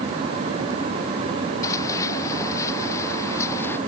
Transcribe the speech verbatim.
(no speech)